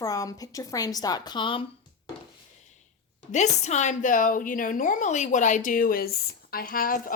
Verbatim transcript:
from picture frames dot com. This time though, you know, normally what I do is I have